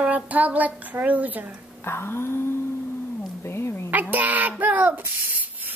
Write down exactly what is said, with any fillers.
Republic cruiser. Oh, very nice. Attack, bro!